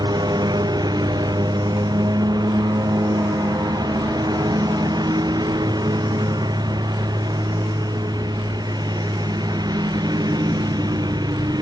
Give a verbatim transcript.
(no speech)